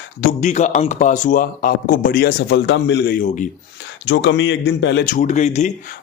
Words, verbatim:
दुग्गी का अंक पास हुआ, आपको बढ़िया सफलता मिल गई होगी। जो कमी एक दिन पहले छूट गई थी